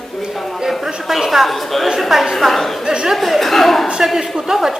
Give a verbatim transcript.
Proszę Państwa, proszę Państwa, żeby przedyskutować